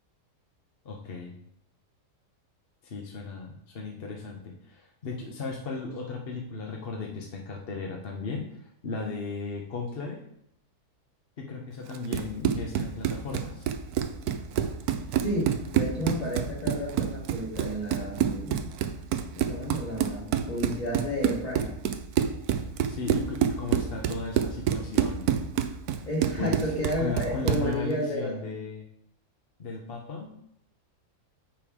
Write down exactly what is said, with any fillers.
Ok, sí, suena, suena interesante. De hecho, ¿sabes cuál otra película recordé que está en cartelera también? La de Conclave, que creo que esa también es en plataformas. Sí, de hecho me parece que ahora en la, publicidad- en la, en la publicidad de Prime. Sí, y c- y cómo está toda esta situación, Exacto, pues que con era la, eh, con la como nueva el día elección de... de, del Papa,